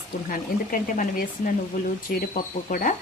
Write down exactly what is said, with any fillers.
వేసుకుంటున్నాను. ఎందుకంటే మనం వేసిన నువ్వులు జీడిపప్పు కూడా